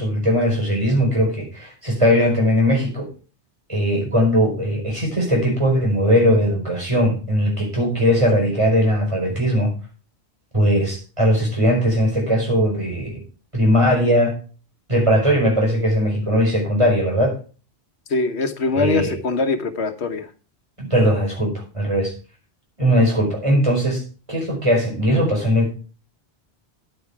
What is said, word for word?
sobre el tema del socialismo, creo que se está viendo también en México. Eh, cuando eh, existe este tipo de modelo de educación en el que tú quieres erradicar el analfabetismo, pues a los estudiantes, en este caso de primaria, preparatoria, me parece que es en México, ¿no? Y secundaria, ¿verdad? Sí, es primaria, Eh, secundaria y preparatoria. Perdona, disculpa, al revés. Una disculpa. Entonces, ¿qué es lo que hacen? Y eso pasó en el